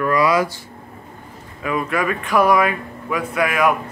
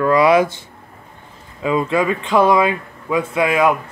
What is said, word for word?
garage, and we're going to be coloring with a um,